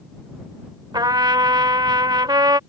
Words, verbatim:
(no speech)